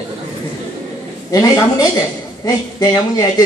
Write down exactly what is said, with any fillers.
Nenek kamu nede? Eh, yang nyamunya aja.